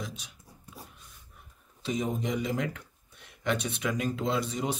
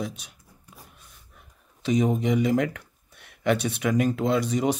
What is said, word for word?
H. तो ये हो गया limit H is tending towards zero